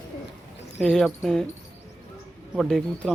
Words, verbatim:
ਇਹ ਆਪਣੇ ਵੱਡੇ ਕਬੂਤਰਾਂ